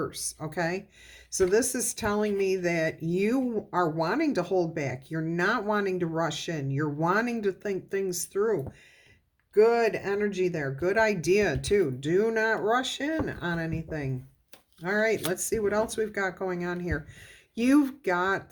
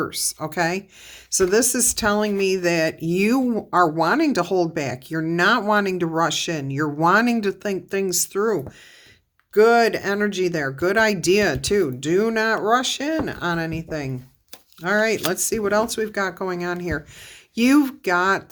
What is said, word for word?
Okay, so this is telling me that you are wanting to hold back. You're not wanting to rush in. You're wanting to think things through. Good energy there. Good idea, too. Do not rush in on anything. All right, let's see what else we've got going on here. You've got